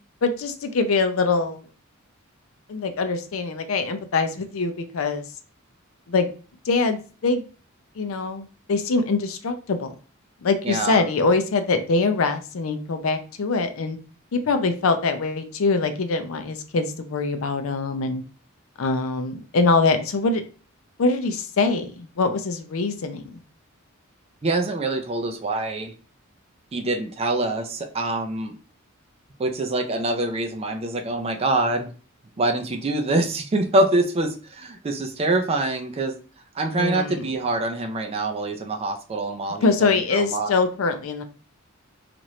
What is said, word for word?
But just to give you a little, like, understanding, like, I empathize with you because, like, dads, they, you know, they seem indestructible. Like you said, Yeah. he always had that day of rest and he'd go back to it, and he probably felt that way too, like, he didn't want his kids to worry about him and, um, and all that. So what did what did he say? What was his reasoning? He hasn't really told us why he didn't tell us, um, which is, like, another reason why I'm just like, "Oh my god, why didn't you do this?" You know, this was this was terrifying 'cause I'm trying not to Mm. be hard on him right now while he's in the hospital and while Oh, he's so he going through a is lot. still currently in the